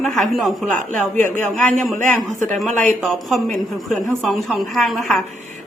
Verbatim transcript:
นะคะพี่น้องผู้ละแล้วเวียกแล้วงานยังมาแรงเขาจะได้มาไล่ตอบคอมเมนต์เพื่อนๆทั้งสองช่องทางนะคะ